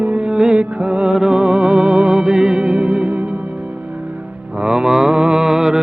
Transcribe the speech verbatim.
খরবে আমার